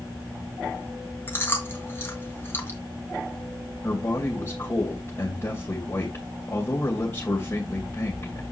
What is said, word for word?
Her body was cold and deathly white, although her lips were faintly pink.